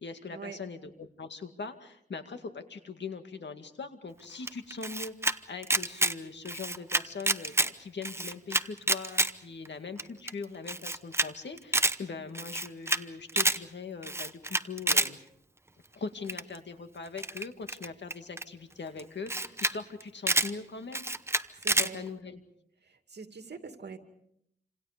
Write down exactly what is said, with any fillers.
et est-ce que la Ouais. personne est de confiance ou pas? Mais après, faut pas que tu t'oublies non plus dans l'histoire. Donc si tu te sens mieux avec ce ce genre de personnes, heu, bah, qui viennent du même pays que toi, qui aient la même culture, la même façon de penser, bah, moi je je je te dirais, heu, bah, de plutôt, heu, continuer à faire des repas avec eux, continuer à faire des activités avec eux, histoire que tu te sentes mieux quand même C'est dans ta vrai. nouvelle vie. C'est tu sais parce qu'on est